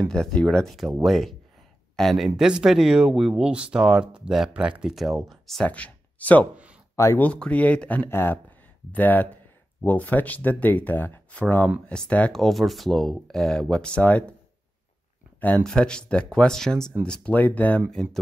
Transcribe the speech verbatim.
in the theoretical way. And in this video, we will start the practical section. So I will create an app that will fetch the data from a Stack Overflow uh, website and fetch the questions and display them into